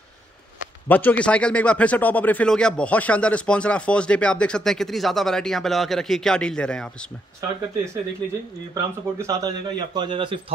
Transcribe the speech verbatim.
बच्चों की साइकिल में एक बार फिर से टॉप अप रिफिल हो गया। बहुत शानदार रिस्पॉन्स रहा फर्स्ट डे पे। आप देख सकते हैं कितनी ज्यादा वैरायटी यहाँ पे लगा के रखी है। क्या डील दे रहे हैं आप इसमें? स्टार्ट करते हैं इससे, देख लीजिए ये प्राइम सपोर्ट के साथ आ जाएगा। ये आपको आ जाएगा सिर्फ